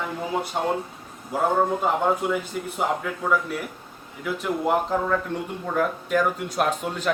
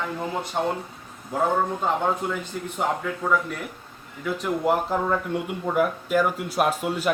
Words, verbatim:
আমি মোহাম্মদ শাওন বরাবরের মতো আবারও চলে এসেছি কিছু আপডেট প্রোডাক্ট নিয়ে। এটা হচ্ছে ওয়াকারোর একটা নতুন প্রোডাক্ট তেরো তিনশো আটচল্লিশ